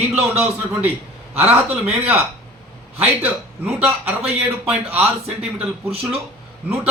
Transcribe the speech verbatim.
దీంట్లో ఉండవలసినటువంటి అర్హతలు మెయిన్గా హైట్ నూట అరవై ఏడు పాయింట్ ఆరు సెంటీమీటర్ల పురుషులు, నూట